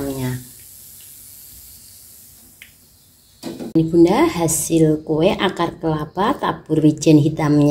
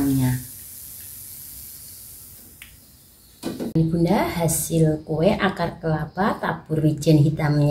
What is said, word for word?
Ini Bunda hasil kue akar kelapa tabur wijen hitamnya.